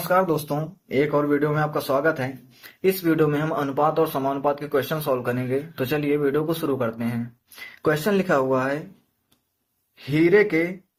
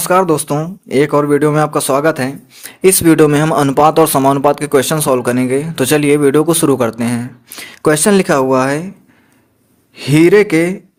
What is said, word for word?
नमस्कार दोस्तों, एक और वीडियो में आपका स्वागत है। इस वीडियो में हम अनुपात और समानुपात के क्वेश्चन सॉल्व करेंगे। तो चलिए वीडियो को शुरू करते हैं। क्वेश्चन लिखा हुआ है, हीरे के